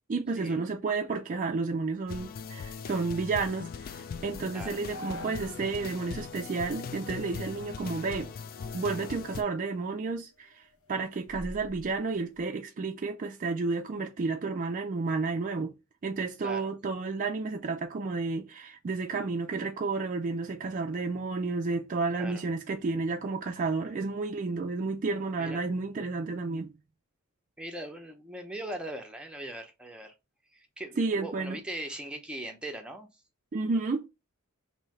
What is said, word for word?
Y pues eso no Sí, se puede porque ajá, los demonios son, son villanos. Entonces él claro. le dice como pues este demonio es especial. Entonces le dice al niño como ve, vuélvete un cazador de demonios para que cases al villano y él te explique, pues te ayude a convertir a tu hermana en humana de nuevo. Entonces Claro. todo, todo el anime se trata como de, de ese camino que él recorre, volviéndose cazador de demonios, de todas las Claro. misiones que tiene ya como cazador. Es muy lindo, es muy tierno, la verdad, Mira, es muy interesante también. mira, bueno, me, me dio ganas de verla, ¿eh? La voy a ver, la voy a ver. ¿Qué- Sí, es vos- bueno, bueno. viste Shingeki entera, ¿no? Ujú.